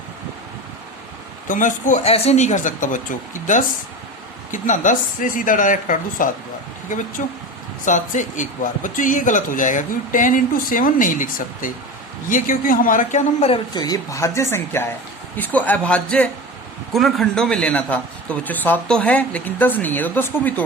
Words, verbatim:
तो मैं उसको ऐसे नहीं कर सकता बच्चों कि दस कितना दस से सीधा डायरेक्ट कर दूँ सात बार, ठीक है बच्चों, सात से एक बार। बच्चों ये गलत हो जाएगा क्योंकि टेन इंटू सेवन नहीं लिख सकते ये, क्योंकि हमारा क्या नंबर है बच्चों, ये भाज्य संख्या है, इसको अभाज्य गुणनखंडों में लेना था। तो बच्चों सात तो है लेकिन दस नहीं है, तो दस को भी तोड़